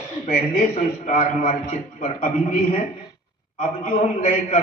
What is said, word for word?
पहले संस्कार हमारे चित्त पर अभी भी हैं। अब जो हम नए